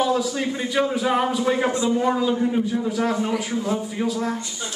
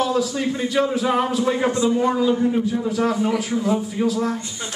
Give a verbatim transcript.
Fall asleep in each other's arms, wake up in the morning, look into each other's eyes, know what true love feels like.